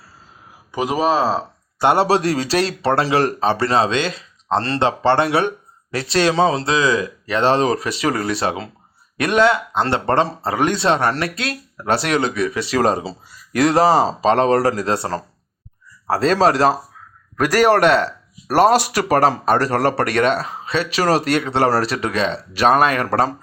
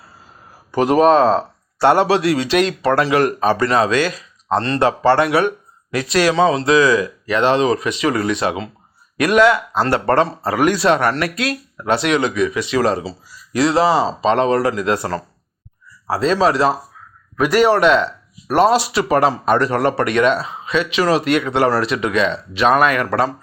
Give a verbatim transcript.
பொதுவாக தளபதி விஜய் படங்கள் அப்படின்னாவே அந்த படங்கள் நிச்சயமாக வந்து ஏதாவது ஒரு ஃபெஸ்டிவல் ரிலீஸ் ஆகும், இல்லை அந்த படம் ரிலீஸ் ஆகிற அன்னைக்கு ரசிகர்களுக்கு ஃபெஸ்டிவலாக இருக்கும். இதுதான் பல வருட நிதர்சனம். அதே மாதிரி தான் விஜயோட லாஸ்ட் படம் அப்படின்னு சொல்லப்படுகிற ஹெச் வினோத் இயக்கத்தில் அவர் நடிச்சிட்ருக்க ஜனநாயகன் படம்